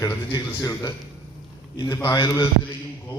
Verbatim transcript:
കിടത്തി ചികിത്സയുണ്ട്. ഇന്നിപ്പോൾ ആയുർവേദത്തിലേക്കും